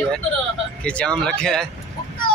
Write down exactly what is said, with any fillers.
कि जाम लग गया है।